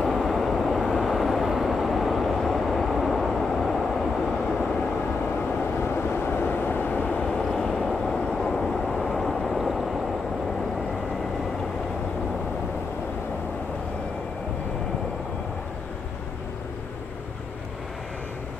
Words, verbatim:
(no speech)